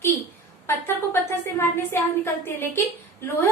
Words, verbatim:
कि पत्थर को पत्थर से मारने से आग निकलती है, लेकिन लोहे